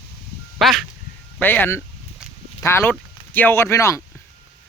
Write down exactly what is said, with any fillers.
ไปไปอันทารถเกี่ยวกันพี่น้อง